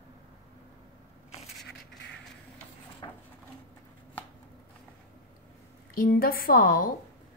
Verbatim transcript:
In the fall,